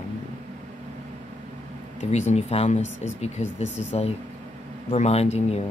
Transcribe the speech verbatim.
The reason you found this is because this is like reminding you